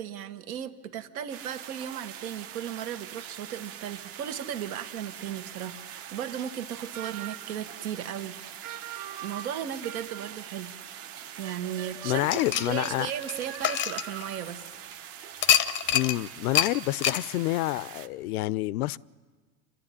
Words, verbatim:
يعني ايه بتختلف بقى كل يوم عن التاني، كل مرة بتروح شواطئ مختلفة، كل شاطئ بيبقى احلى من التاني بصراحة. وبرده ممكن تاخد صور هناك كده كتير قوي. الموضوع هناك بجد برده حلو يعني. ما انا عارف ما انا هي بس هي بتاعتك تبقى في المية بس. امم ما انا عارف بس بحس ان هي يعني مرسى